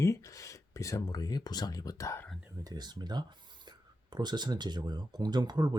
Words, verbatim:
비샘물의 부상을 입었다라는 내용이 되겠습니다. 프로세스는 제조고요. 공정포를